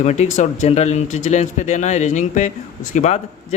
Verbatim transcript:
Mathematics और general intelligence पे देना है, रीजनिंग पे। उसके बाद